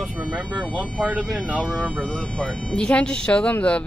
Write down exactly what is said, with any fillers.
Remember one part of it and I'll remember the other part. You can't just show them the